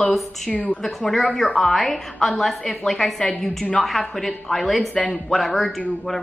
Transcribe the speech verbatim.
close to the corner of your eye, unless if, like I said, you do not have hooded eyelids, then whatever, do whatever